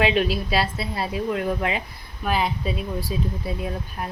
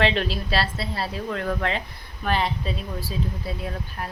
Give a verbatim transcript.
ডলি সূতা আছে সেয়া দিও কৰিব পাৰে মই আঠটা দি কৰিছোঁ এইটো সূতা দি অলপ ভাল